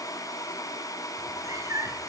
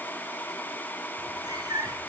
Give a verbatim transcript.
(no speech)